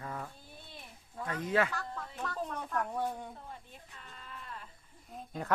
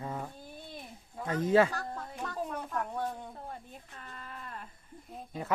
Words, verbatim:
ไอ้ยะปักปักปักปักสวัสดีค่ะ